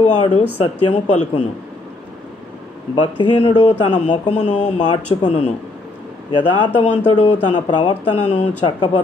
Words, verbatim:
వాడు సత్యము పలుకును, భక్తిహీనుడు తన ముఖమును మార్చుకొనును, యథార్థవంతుడు తన ప్రవర్తనను చక్కపరు